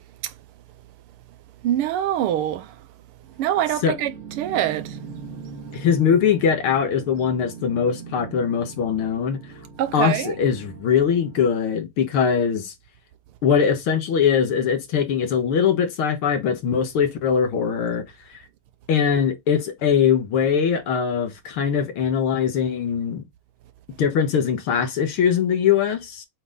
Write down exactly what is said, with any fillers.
No. No, I don't So think I did. his movie Get Out is the one that's the most popular, most well known. Us Okay. is really good because what it essentially is is it's taking it's a little bit sci-fi, but it's mostly thriller horror. And it's a way of kind of analyzing differences in class issues in the U S.